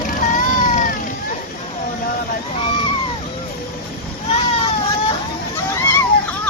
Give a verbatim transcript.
Oh no, that's sorry.